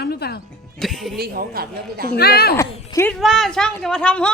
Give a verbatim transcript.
หรือเปล่าพรุ่งนี้ของกลับแล้วพี่ดาคิดว่าช่างจะมาทำห้อง